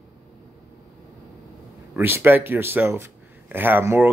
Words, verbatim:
Respect yourself and have moral